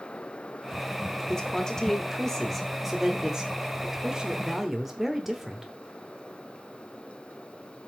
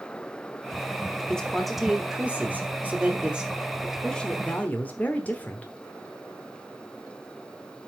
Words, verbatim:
its quantity increases, so that its proportionate value is very different.